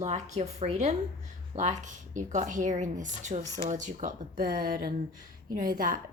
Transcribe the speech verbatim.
like your freedom, like you've got here in this Two of Swords, you've got the bird and, you know, that